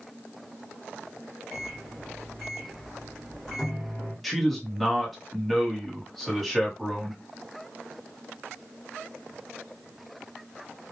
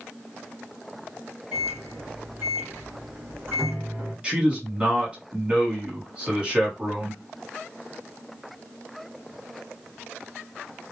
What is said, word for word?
She does not know you, said the chaperone.